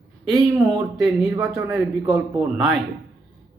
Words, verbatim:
এই মুহূর্তে নির্বাচনের বিকল্প নাই।